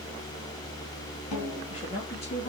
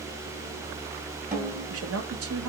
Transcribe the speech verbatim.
It should not be too